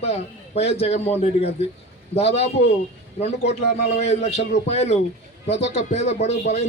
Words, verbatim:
YS Jaganmohan Reddy గారిది. దాదాపు రెండు కోట్ల నలభై ఐదు లక్షల రూపాయలు ప్రతి ఒక్క పేద బడుగు బలైన